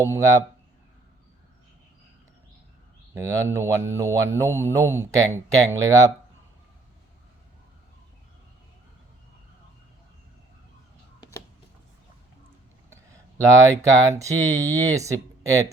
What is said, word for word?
มครับเนื้อนวลนวลนุ่มนุ่มแก่งแก่งเลยครับรายการที่ยี่สิบเอ็ด